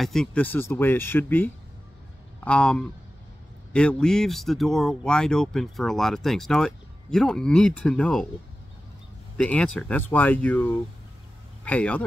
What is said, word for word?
I think this is the way it should be. Um, it leaves the door wide open for a lot of things. Now, it, you don't need to know the answer. That's why you pay other